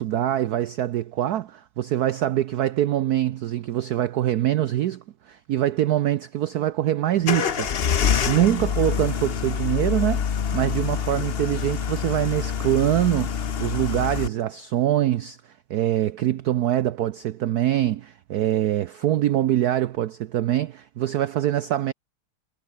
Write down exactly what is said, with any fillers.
estudar e vai se adequar, você vai saber que vai ter momentos em que você vai correr menos risco e vai ter momentos que você vai correr mais risco. Nunca colocando todo o seu dinheiro, né? Mas de uma forma inteligente você vai mesclando os lugares, ações, é, criptomoeda pode ser também, é, fundo imobiliário pode ser também, e você vai fazendo essa